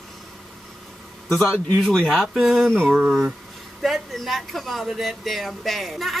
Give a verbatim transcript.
Does that usually happen, or? That did not come out of that damn bag. Now,